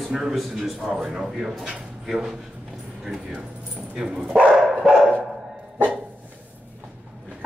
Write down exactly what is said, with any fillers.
Nervous in this hallway. No, heel. Heel. Good heel. Heel move.